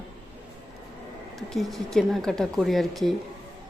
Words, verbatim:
তো কী কী কেনাকাটা করি আর কি।